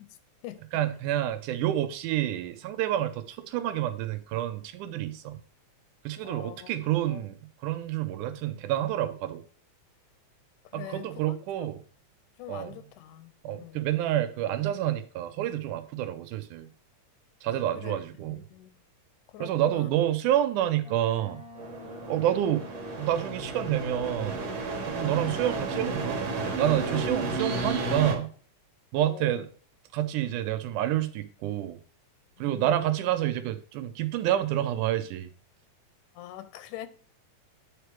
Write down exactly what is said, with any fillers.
약간 그냥 진짜 욕 없이 상대방을 더 처참하게 만드는 그런 친구들이 있어. 그 친구들 어떻게 어, 그런 그런 줄 모르 하여튼 대단하더라고 봐도. 아 그래, 그것도 그건 좀, 그렇고 좀 안 어, 좋다. 어, 그 음, 맨날 그 앉아서 하니까 허리도 좀 아프더라고 슬슬. 자세도 안 그래, 좋아지고. 음, 그래서 나도 그렇구나. 너 수영한다 하니까 어 나도 나중에 시간 되면 조금 너랑 수영 같이 해볼까? 나는 저 수영 수영 좀 하니까 어, 너한테 같이 이제 내가 좀 알려줄 수도 있고 그리고 나랑 음, 같이 가서 이제 그 좀 깊은 데 한번 들어가 봐야지. 아, 그래?